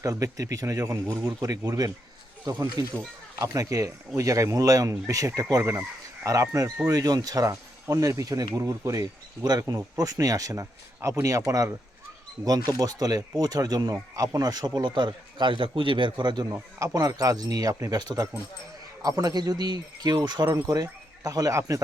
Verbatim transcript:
একটা ব্যক্তির পিছনে যখন ঘুরঘুর করে ঘুরবেন তখন কিন্তু আপনাকে ওই জায়গায় মূল্যায়ন বেশি একটা করবে না। আর আপনার প্রয়োজন ছাড়া অন্যের পিছনে ঘুরঘুর করে ঘোরার কোনো প্রশ্নই আসে না। আপনি আপনার গন্তব্যস্থলে পৌঁছার জন্য, আপনার সফলতার কাজটা খুঁজে বের করার জন্য আপনার কাজ নিয়ে আপনি ব্যস্ত থাকুন। আপনাকে যদি কেউ স্মরণ করে তাহলে আপনি